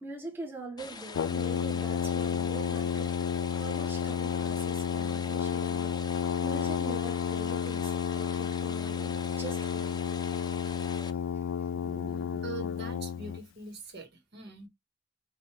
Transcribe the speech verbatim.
Music is always there, maybe that's why we have almost every passes conversation. Music never really takes a break between line, just wait. Uh, that's beautifully said. And